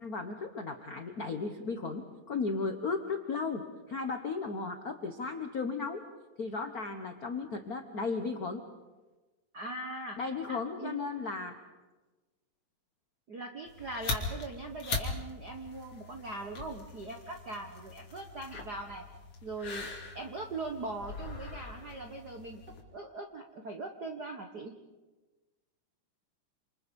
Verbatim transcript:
Ăn vào nó rất là độc hại vì đầy vi, vi khuẩn. Có nhiều người ướp rất lâu, hai ba tiếng đồng hồ hoặc ướp từ sáng tới trưa mới nấu, thì rõ ràng là trong miếng thịt đó đầy vi khuẩn. À, đầy vi khuẩn cho nên là là cái là là bây giờ nhá, bây giờ em em mua một con gà đúng không, thì em cắt gà rồi em ướp gia vị vào này, rồi em ướp luôn bò chung với gà, hay là bây giờ mình ướp ướp phải ướp thêm ra hả chị?